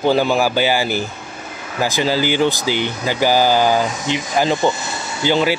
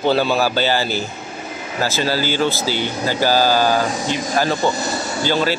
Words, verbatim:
po ng mga bayani, National Heroes Day, nag uh, ano po yung